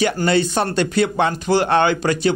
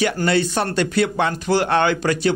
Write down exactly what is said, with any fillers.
จะในสันติเพียบบานเพื่อเอาประจุ